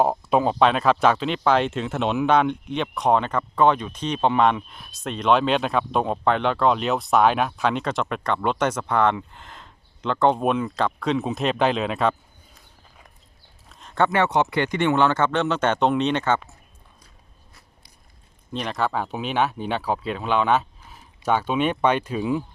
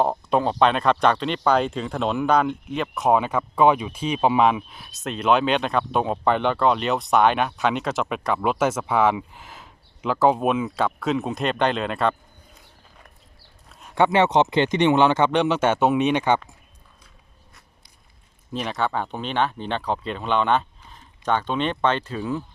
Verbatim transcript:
ตรงออกไปนะครับจากตัวนี้ไปถึงถนนด้านเรียบคลองนะครับก็อยู่ที่ประมาณสี่ร้อยเมตรนะครับตรงออกไปแล้วก็เลี้ยวซ้ายนะทางนี้ก็จะไปกลับรถใต้สะพานแล้วก็วนกลับขึ้นกรุงเทพได้เลยนะครับครับแนวขอบเขตที่ดินของเรานะครับเริ่มตั้งแต่ตรงนี้นะครับนี่นะครับอ่าตรงนี้นะนี่นะขอบเขตของเรานะจากตรงนี้ไปถึง